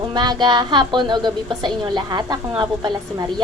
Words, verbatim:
Umaga, hapon o gabi po sa inyong lahat. Ako nga po pala si Maria.